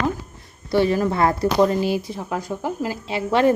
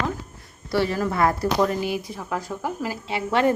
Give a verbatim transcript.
তো ওই জন্য ভাতও করে নিয়েছি সকাল সকাল, মানে একবারে